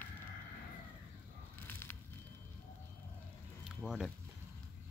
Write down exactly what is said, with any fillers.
Quá đẹp.